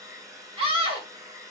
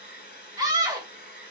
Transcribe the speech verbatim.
(no speech)